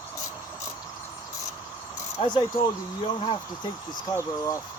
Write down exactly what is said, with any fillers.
As I told you, you don't have to take this cover off.